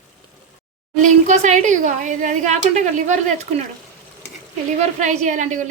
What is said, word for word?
ఇంకో సైడ్ ఇక ఇది అది కాకుండా ఇక లివర్ తెచ్చుకున్నాడు. లివర్ ఫ్రై చేయాలంటే